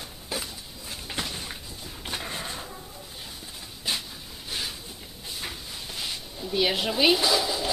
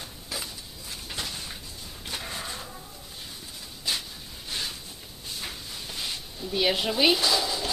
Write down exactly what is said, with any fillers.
Бежевый.